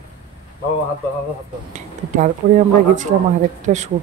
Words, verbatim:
তো তারপরে আমরা গেছিলাম আর একটা শুট